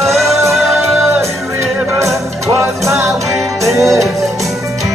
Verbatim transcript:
River was my witness.